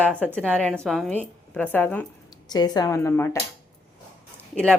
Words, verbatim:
సత్యనారాయణ స్వామి ప్రసాదం చేసామన్నమాట. ఇలా